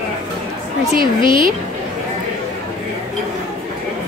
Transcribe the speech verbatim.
Let's see, V.